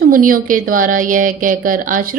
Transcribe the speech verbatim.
तो मुनियों के द्वारा यह कहकर आश्रम